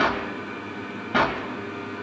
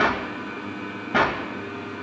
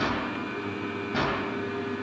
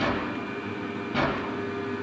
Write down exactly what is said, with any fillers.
(no speech)